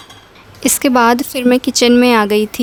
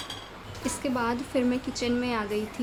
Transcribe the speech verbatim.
इसके बाद फिर मैं किचन में आ गई थी।